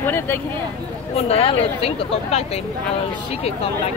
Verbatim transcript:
What if they can? Well, now I think to come back, they, uh, she can come back.